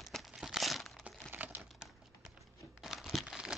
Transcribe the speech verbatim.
(no speech)